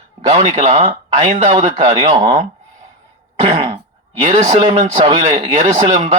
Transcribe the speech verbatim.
கவனிக்கலாம். ஐந்தாவது காரியம், எருசலேமின் சபையில, எருசலேம் தான்